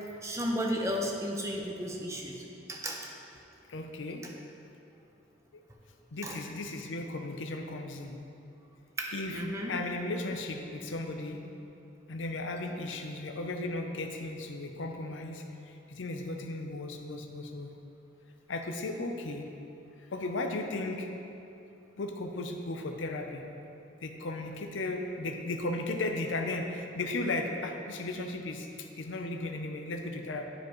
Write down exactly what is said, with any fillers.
somebody else into you people's issues. Okay. This is this is where communication comes in. If Mm-hmm. I'm in a relationship with somebody and then we're having issues, we're obviously not getting to a compromise. The thing is getting worse, worse, worse, worse. I could say, okay, okay, why do you think both couples go for therapy? They communicated, they, they communicated it, and then they feel like ah, this relationship is is not really going anywhere. Let's go to therapy.